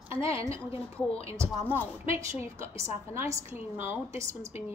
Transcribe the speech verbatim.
And then we're going to pour into our mould. Make sure you've got yourself a nice clean mould. This one's been